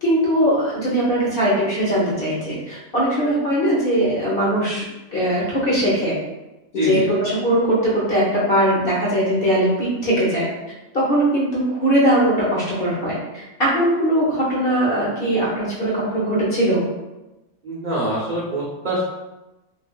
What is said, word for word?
কিন্তু যদি আপনার কাছে আরেকটা বিষয় জানতে চাই যে, অনেক সময় হয় না যে আ মানুষ অ্যা ঠকে শেখে। জি, যে জি। প্রত্যাশা পূরণ করতে, করতে একটা বার দেখা যায় যে দেয়ালে পিঠ ঠেকে যায়। তখন কিন্তু ঘুরে দাঁড়ানোটা কষ্টকর হয়। এমন কোনো ঘটনা আ কি আপনার জীবনে কখনো ঘটেছিল? না আসলে প্রত্যাশ